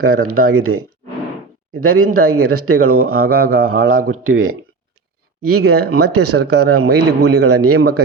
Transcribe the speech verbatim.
ರದ್ದಾಗಿದೆ. ಇದರಿಂದಾಗಿ ರಸ್ತೆಗಳು ಆಗಾಗ ಹಾಳಾಗುತ್ತಿವೆ. ಈಗ ಮತ್ತೆ ಸರ್ಕಾರ ಮೈಲಿಗೂಲಿಗಳ ನೇಮಕ